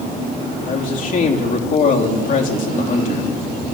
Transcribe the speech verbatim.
I was ashamed to recoil in the presence of the hunter.